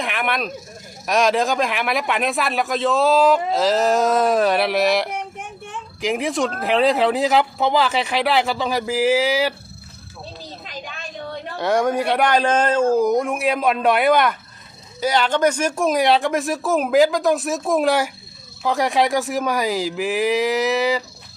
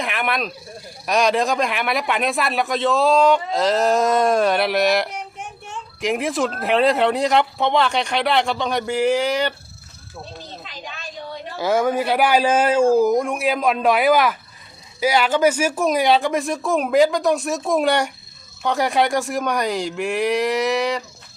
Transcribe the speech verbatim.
หามันเออเดินเข้าไปหามันแล้วปั่นให้สั้นแล้วก็ยกเออนั่นแหละเก่งที่สุดแถวนี้แถวนี้ครับเพราะว่าใครๆได้ก็ต้องให้เบสไม่มีใครได้เลยเออไม่มีใครได้เลยโอ้ลุงเอ็มอ่อนดอยว่ะเออก็ไปซื้อกุ้งเออก็ไปซื้อกุ้งเบสไม่ต้องซื้อกุ้งเลยพอใครๆก็ซื้อมาให้เบส